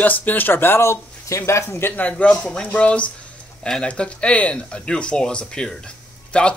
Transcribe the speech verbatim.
Just finished our battle, came back from getting our grub from Wing Bros, and I clicked A and a new foe has appeared. Falcon